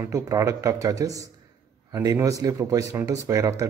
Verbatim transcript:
to product of charges and inversely proportional to square of the